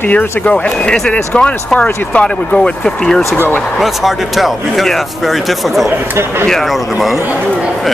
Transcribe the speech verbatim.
fifty years ago? Is it as gone as far as you thought it would go at fifty years ago? Well, it's hard to tell because yeah. it's very difficult yeah. to go to the moon.